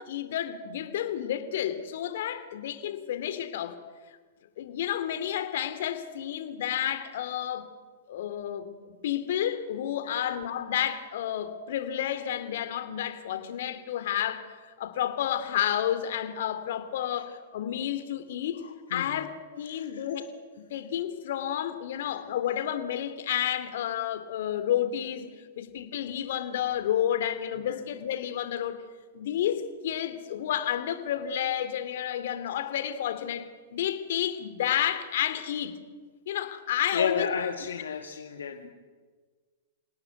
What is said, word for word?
either give them little so that they can finish it off. You know, many a times I've seen that uh, uh, people who are not that uh, privileged and they are not that fortunate to have a proper house and a proper uh, meal to eat, I have seen they taking from, you know, uh, whatever milk and uh, uh, rotis which people leave on the road, and you know, biscuits they leave on the road. These kids who are underprivileged and you know, you're not very fortunate, they take that and eat. You know, I Yeah, always yeah, I have seen, I have seen that.